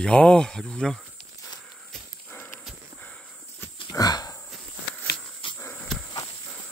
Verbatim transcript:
이야, 아주 그냥.